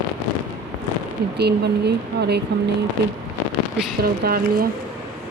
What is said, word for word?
ये तीन बन गई और एक हमने ये फिर इस तरह उतार लिया।